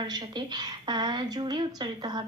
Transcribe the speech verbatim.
সাথে জুড়ে উচ্চারিত হবে।